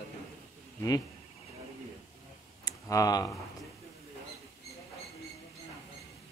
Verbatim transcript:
हम्म हाँ